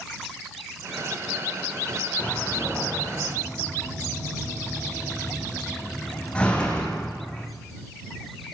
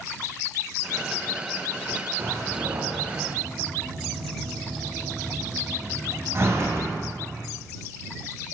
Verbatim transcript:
(no speech)